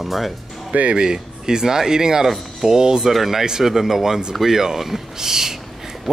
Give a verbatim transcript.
I'm right. Baby, he's not eating out of bowls that are nicer than the ones we own.